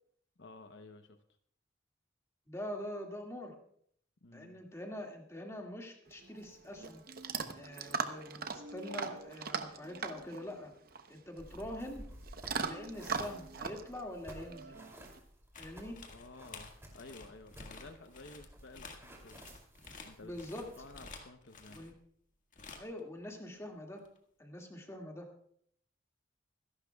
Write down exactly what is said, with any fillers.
اه ايوه شفته. ده ده ده قمار. لان امم. انت هنا انت هنا مش بتشتري اسهم آه، و- وتستنى آه، رفعتها او كده، لا، انت بتراهن على ان السهم هيطلع ولا هينزل. فاهمني؟ اه ايوه ايوه، بس زي الح- زي سباق الحصان كده، انت بالظبط. بتراهن على الحصان كسبان. وال- ايوه، والناس مش فاهمه ده. الناس مش فاهمه ده.